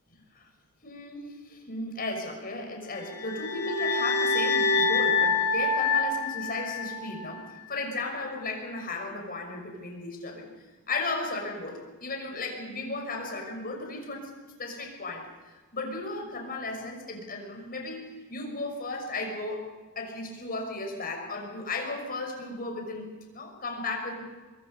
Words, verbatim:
Hmm, hmm, edge, okay? It's edge. The two people can have the same goal, but their karma lesson decides the speed now. For example, I would like to you know, hammer the point in between these two a bit. I do have a certain goal. Even you, like we both have a certain goal to reach one s- specific point. But due to our karma lessons, it uh, maybe you go first, I go at least two or three years back, or you I go first, you go within, you know, come back with